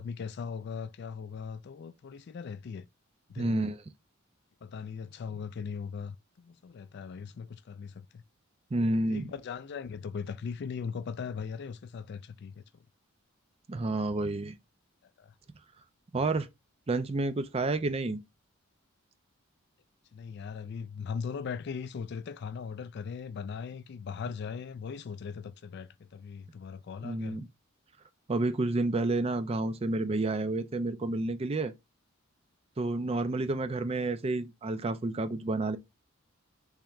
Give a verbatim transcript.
अभी कैसा होगा क्या होगा, तो वो थोड़ी सी ना रहती है दिल में, हम्म। पता नहीं अच्छा होगा कि नहीं होगा, तो वो सब रहता है भाई, उसमें कुछ कर नहीं सकते। हम्म। एक बार जान जाएंगे तो कोई तकलीफ ही नहीं, उनको पता है भाई, अरे उसके साथ है, अच्छा ठीक है छोड़ो। हाँ वही। रहता है। और लंच में कुछ खाया है कि नहीं? कुछ नहीं यार, अभी हम दोनों बैठ के यही सोच रहे थे, खाना ऑर्डर करें बनाएं कि बाहर जाएं, वही सोच रहे थे तब से बैठ के, तभी तुम्हारा कॉल आ गया। हम्म। अभी कुछ दिन पहले ना गांव से मेरे भैया आए हुए थे मेरे को मिलने के लिए। तो नॉर्मली तो मैं घर में ऐसे ही हल्का फुल्का कुछ बना